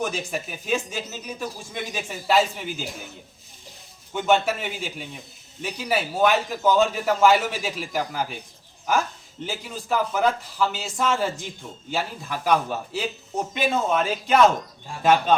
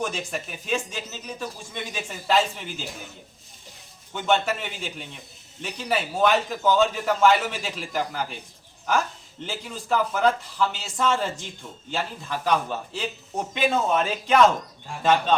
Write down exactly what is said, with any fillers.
को देख सकते हैं। फेस देखने के लिए तो उसमें भी देख सकते हैं, टाइल्स में भी देख लेंगे, कोई बर्तन में भी देख लेंगे, लेकिन नहीं मोबाइल के कवर जो था मोबाइलों में देख लेते हैं अपना फेस, हाँ, लेकिन उसका परत हमेशा रजित हो यानी ढका हुआ, एक ओपन हो और एक क्या हो ढका।